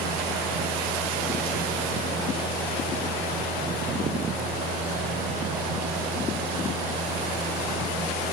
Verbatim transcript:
(no speech)